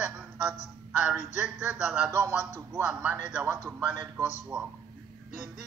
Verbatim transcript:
that I rejected, that I don't want to go and manage, I want to manage God's work. Indeed,